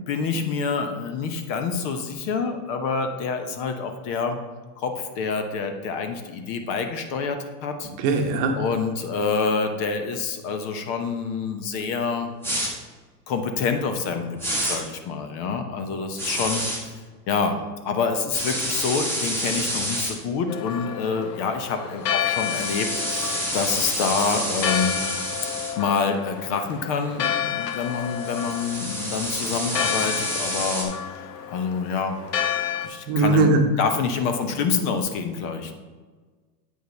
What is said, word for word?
Bin ich mir nicht ganz so sicher, aber der ist halt auch der Kopf, der der der eigentlich die Idee beigesteuert hat. Okay, ja. Und, äh, der ist also schon sehr kompetent auf seinem Gebiet, sage ich mal, ja. Also, das ist schon ja, aber es ist wirklich so, den kenne ich noch nicht so gut und, äh, ja, ich habe eben auch schon erlebt, dass es da, ähm, mal, äh, krachen kann, wenn man wenn man dann zusammenarbeitet, aber also, ja, ich kann darf ja nicht immer vom Schlimmsten ausgehen gleich.